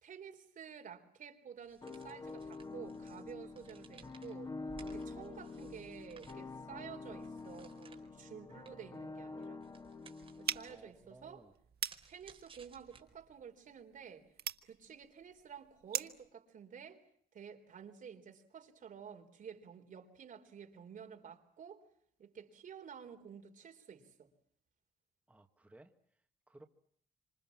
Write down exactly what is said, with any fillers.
테니스 라켓보다는 좀 사이즈가 작고 가벼운 소재로 돼 있고 이렇게 청 같은 게 이렇게 쌓여져 있어. 줄로 돼 있는 게 아니라 쌓여져 있어서 테니스 공하고 똑같은 걸 치는데 규칙이 테니스랑 거의 똑같은데 대, 단지 이제 스쿼시처럼 뒤에 벽, 옆이나 뒤에 벽면을 막고 이렇게 튀어나오는 공도 칠 수 있어. 아, 그래? 그럼